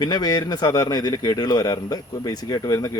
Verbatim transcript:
പിന്നെ വേരിന് സാധാരണ ഇതിൽ കേടുകൾ വരാറുണ്ട്. ബേസിക്കായിട്ട് വരുന്ന